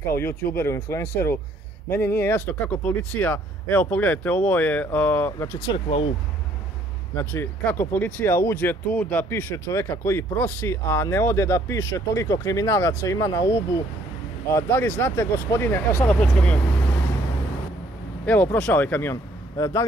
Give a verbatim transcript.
kao youtuberu, influenceru, meni nije jasno kako policija, evo pogledajte, ovo je uh, znači crkva u, znači kako policija uđe tu da piše čoveka koji prosi, a ne ode da piše toliko kriminalaca ima na Ubu. Uh, da li znate, gospodine, evo sada proći kamion, evo prošao je kamion, uh, da li